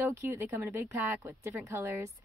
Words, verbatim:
So cute. They come in a big pack with different colors.